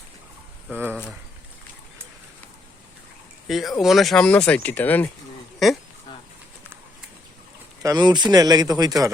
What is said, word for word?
মানে সামনে সাইডটা না হ্যাঁ আমি উঠছি না এর লাগি তো হইতে পারে